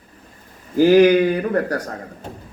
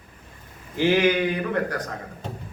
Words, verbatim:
ಏನೂ ವ್ಯತ್ಯಾಸ ಆಗಲ್ಲ.